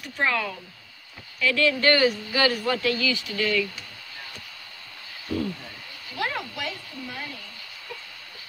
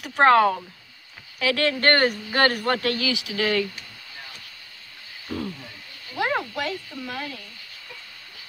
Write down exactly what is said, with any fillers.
the frog. It didn't do as good as what they used to do. What a waste of money.